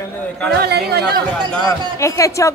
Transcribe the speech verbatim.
De cara, no, le digo yo, es que Choc